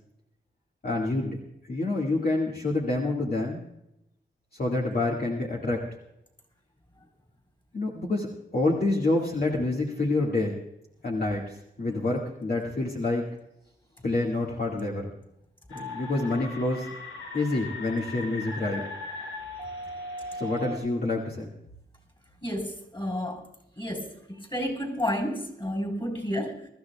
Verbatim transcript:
And you you know you can show the demo to them so that buyer can be attract. You know, because all these jobs let music fill your day and nights with work that feels like play, not hard labor. Because money flows easy when you share music, right? So what else you would like to say? Yes, uh, yes, it's very good points uh, you put here.